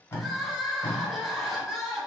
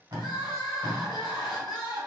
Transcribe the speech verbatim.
(no speech)